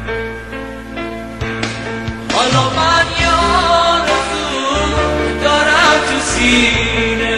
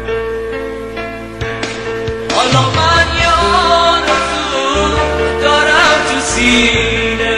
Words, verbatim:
حالا من یارتو دارم تو سینه